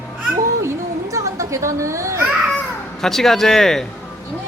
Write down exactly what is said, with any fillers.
와, 이놈 혼자 간다 계단을. 같이 가재.